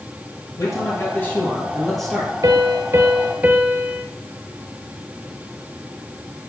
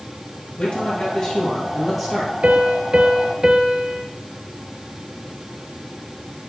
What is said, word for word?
Wait till I've got this shoe on, and let's start.